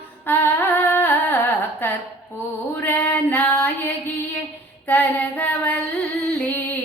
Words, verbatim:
கற்பூர நாயகியே கனகவல்லி